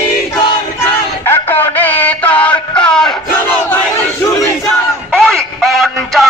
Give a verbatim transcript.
এখনই দরকার ওই অনটা